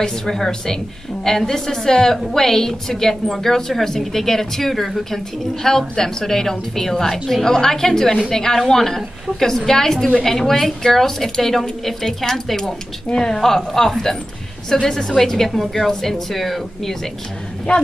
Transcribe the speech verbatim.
rehearsing, and this is a way to get more girls rehearsing. They get a tutor who can t help them, so they don't feel like, oh, I can't do anything, I don't wanna, because guys do it anyway. Girls, if they don't, if they can't, they won't. Yeah. O often. So this is a way to get more girls into music. Yeah.